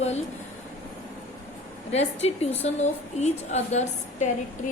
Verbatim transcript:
restitution of each other's territory